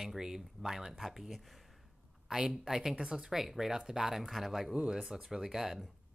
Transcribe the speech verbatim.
angry, violent puppy. I, I think this looks great. Right off the bat, I'm kind of like, ooh, this looks really good.